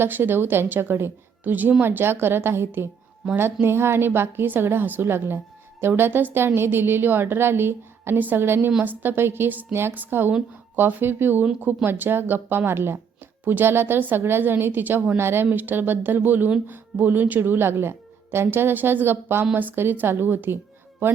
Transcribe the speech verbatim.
लक्ष देऊ त्यांच्याकडे. तुझी मज्जा करत आहे ते, म्हणत नेहा आणि बाकी सगळ्या हसू लागल्या. तेवढ्यातच त्यांनी दिलेली ऑर्डर आली आणि सगळ्यांनी मस्तपैकी स्नॅक्स खाऊन कॉफी पिऊन खूप मज्जा गप्पा मारल्या. पूजाला तर सगळ्या जणी तिच्या होणाऱ्या मिस्टरबद्दल बोलून बोलून चिडू लागल्या. त्यांच्या तशाच गप्पा मस्करी चालू होती. पण